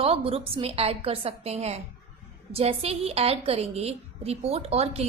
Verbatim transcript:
सौ ग्रुप्स में ऐड कर सकते हैं। जैसे ही ऐड करेंगे रिपोर्ट और